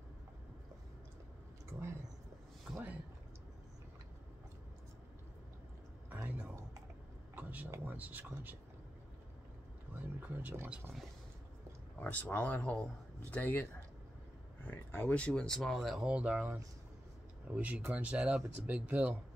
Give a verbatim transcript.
Go ahead. Go ahead. I know. Crunch it at once. Just crunch it. Go ahead and crunch it once for me. Or swallow it whole. Did you take it? Alright. I wish you wouldn't swallow that whole, darling. I wish you'd crunch that up. It's a big pill.